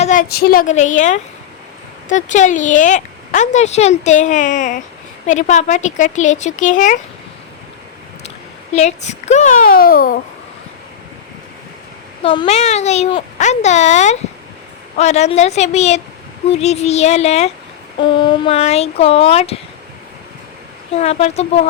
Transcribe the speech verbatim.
ज़्यादा अच्छी लग रही है, तो चलिए अंदर चलते हैं। मेरे पापा टिकट ले चुके हैं, लेट्स गो। तो मैं आ गई हूँ अंदर, और अंदर से भी ये पूरी रियल है। ओ माय गॉड, यहाँ पर तो बहुत